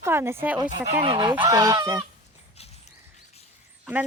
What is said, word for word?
несе ось таке невеличке яйце.